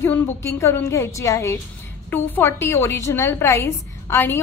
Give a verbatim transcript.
घेऊन बुकिंग करून घ्यायची आहे. टू फोर्टी ओरिजिनल प्राइस आणि